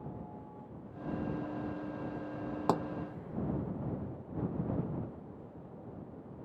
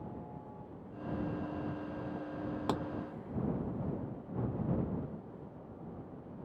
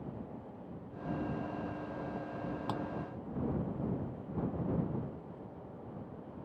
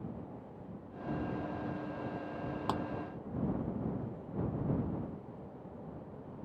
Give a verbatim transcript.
(no speech)